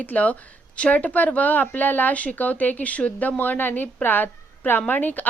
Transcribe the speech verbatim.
छठ पर्व आपल्याला शिकवते की शुद्ध मन आणि प्रा प्रामाणिक